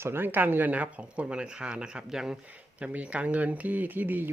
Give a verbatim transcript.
ส่วนด้านการเงินนะครับของคนวันอังคารนะครับยังจะมีการเงินที่ที่ดีอยู่